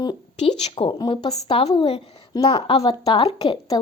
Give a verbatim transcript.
Пічку ми поставили на аватарки